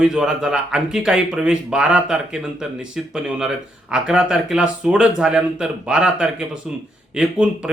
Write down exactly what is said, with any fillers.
जोरात झाला. आणखी काही प्रवेश बारा तारखेनंतर निश्चितपणे होणार आहेत. अकरा तारखेला सोडत झाल्यानंतर बारा तारखेपासून एकूण